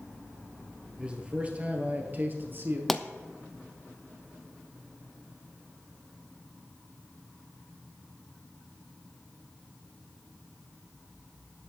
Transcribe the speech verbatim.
It is the first time I have tasted seal.